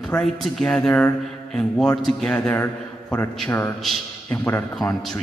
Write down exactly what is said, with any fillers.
pray together and work together for the church and for our country.